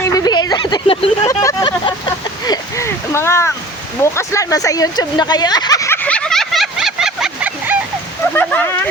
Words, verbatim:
Ibibigay natin mga bukas lang nasa YouTube na kayo.